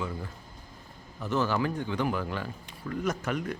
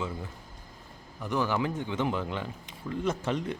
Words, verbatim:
பாருங்கள், அதுவும் அது அமைஞ்சதுக்கு விதம் பாருங்களேன். ஃபுல்லாக கல்